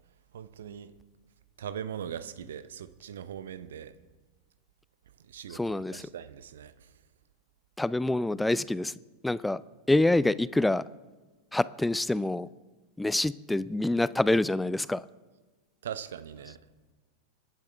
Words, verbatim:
本当に食べ物が好きでそっちの方面で仕事をしたいんですね。食べ物大好きです。なんか エーアイ がいくら発展しても飯ってみんな食べるじゃないですか。確かにね。